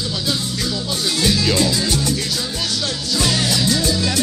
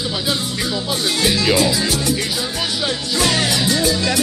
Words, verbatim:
Mañana mi compadre Sillo y su hermosa Joy.